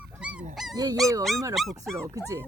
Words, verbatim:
얘 얘 얼마나 복스러워, 그치?